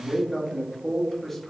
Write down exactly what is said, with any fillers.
wake up in a cold, crisp